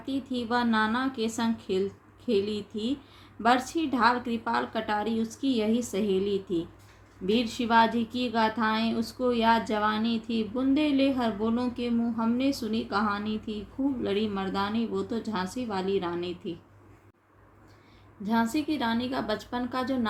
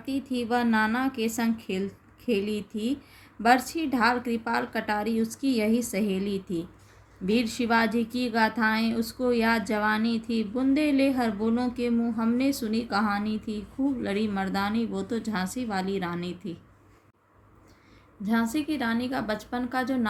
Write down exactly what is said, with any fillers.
थी वह नाना के संग खेल खेली थी। बरछी ढाल कृपाल कटारी उसकी यही सहेली थी। वीर शिवाजी की गाथाएं उसको याद जवानी थी। बुंदे ले हर बोलों के मुँह हमने सुनी कहानी थी। खूब लड़ी मर्दानी वो तो झांसी वाली रानी थी। झांसी की रानी का बचपन का जो